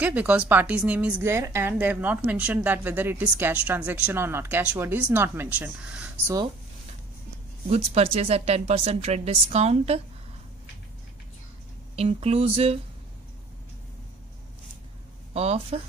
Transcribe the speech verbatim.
Okay, because party's name is there and they have not mentioned that whether it is cash transaction or not. Cash word is not mentioned. So goods purchased at ten percent trade discount inclusive of